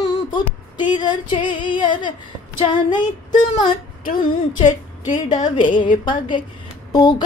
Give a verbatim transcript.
புத்திரர் செய்யற சனைத்து மற்றும் செற்றிடவே பகை புக